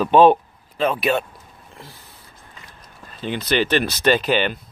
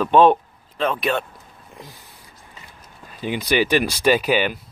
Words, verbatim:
the bolt. Oh god. You can see it didn't stick in.